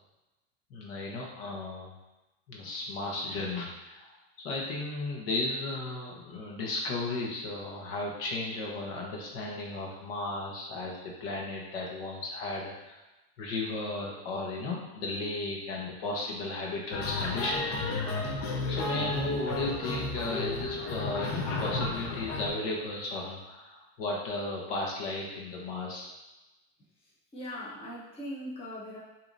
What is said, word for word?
uh, you know uh, smart journey. So I think these uh, uh, discoveries uh, have changed our understanding of Mars as a planet that once had river or you know the lake and the possible habitats condition. So may I know what do you think? Uh, is this uh, you know possibilities available on what uh, past life in the Mars? Yeah, I think uh, there are